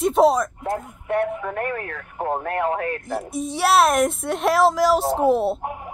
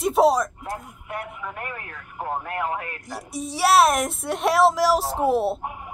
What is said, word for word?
sixty-four. That's, that's the name of your school, Nail Hayden. Yes, Hale Middle School.